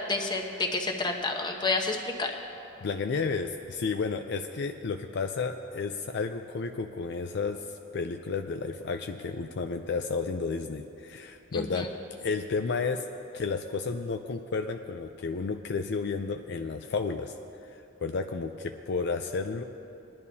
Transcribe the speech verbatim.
de, ese- de qué se trataba. ¿Me podías explicar? Blancanieves, sí, bueno, es que lo que pasa es algo cómico con esas películas de live action que últimamente ha estado haciendo Disney, Ujú. ¿verdad? El tema es que las cosas no concuerdan con lo que uno creció viendo en las fábulas, ¿verdad? Como que por hacerlo